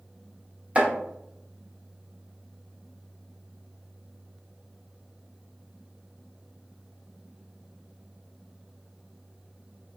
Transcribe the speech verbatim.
(no speech)